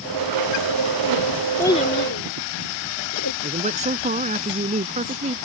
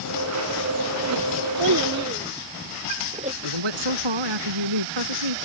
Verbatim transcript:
What do you mean? You can work so far out of uni perfectly